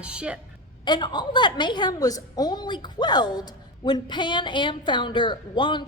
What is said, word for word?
ship. And all that mayhem was only quelled when Pan Am founder Juan